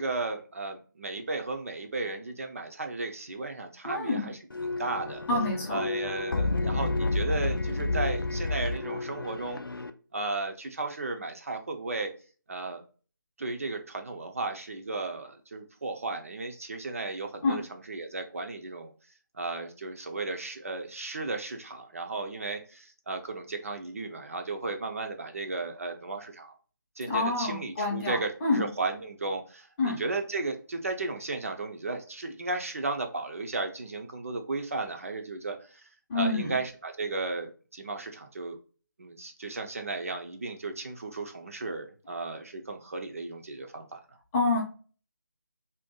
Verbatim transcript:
这个呃，每一辈和每一辈人之间买菜的这个习惯上差别还嗯。是挺大的。哦，没错。呃，然后你觉得就是在现代人的这种生活中，呃，去超市买菜会不会呃，对于这个传统文化是一个就是破坏呢？因为其实现在有很多的嗯。城市也在管理这种呃，就是所谓的湿呃，湿的市场，然后因为呃，各种健康疑虑嘛，然后就会慢慢地把这个呃，农贸市场渐渐地清哦，理出这关掉，个城市嗯。环境中。你觉嗯。得这个就在这种现象中，你觉得是应该适当地保留一下儿，进行更多的规范呢？还是就是说，呃，应该嗯。是把这个集贸市场就嗯，就像现在一样，一并就清除出重事，呃，是更合理的一种解决方法呢？嗯。